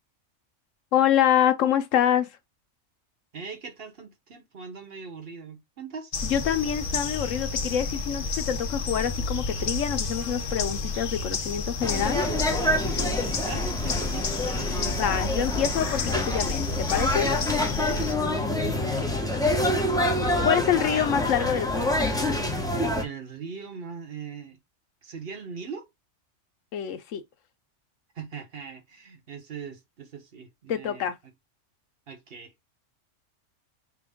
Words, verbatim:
Hola, ¿cómo estás? Hey, ¿qué tal tanto tiempo? Ando medio aburrido. ¿Me Yo cuentas? también estaba muy aburrido. Te quería decir si no sé si te toca jugar así como que trivia. Nos hacemos unas preguntitas de conocimiento general. Dale, Va, yo empiezo porque tú ya me, ¿te parece? ¿Cuál es el río más largo del mundo? el río más... eh, ¿sería el Nilo? Eh, sí, Ese es, ese sí. te Eh, toca. ok.